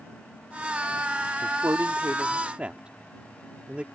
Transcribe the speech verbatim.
The floating cable has snapped, and the